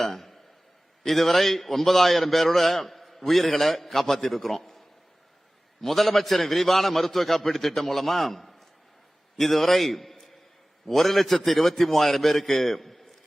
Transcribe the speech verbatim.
இதுவரை ஒன்பதாயிரம் பேரோட உயிர்களை காப்பாற்றி இருக்கிறோம். முதலமைச்சரின் விரிவான மருத்துவ காப்பீடு திட்டம் மூலமா இதுவரை ஒரு லட்சத்து இருபத்தி மூவாயிரம் பேருக்கு